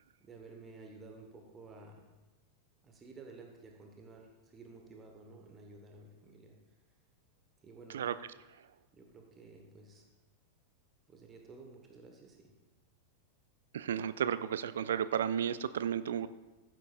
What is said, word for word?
de haberme ayudado un poco a, a seguir adelante y a continuar, seguir motivado, ¿no? En ayudar a mi familia. Y bueno, Claro que sí. yo creo que pues, pues sería todo. Muchas gracias y No te preocupes, al contrario, para mí es totalmente un